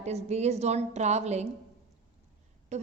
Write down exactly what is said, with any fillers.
is based on traveling